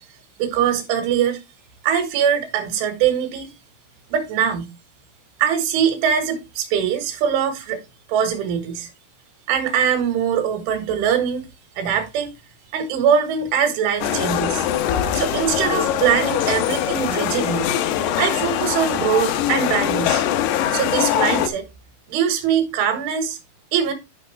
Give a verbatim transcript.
because earlier I feared uncertainty, but now I see it as a space full of r- possibilities, and I am more open to learning, adapting, and evolving as life changes. So instead of planning everything rigidly, I focus on growth and values. So this mindset gives me calmness even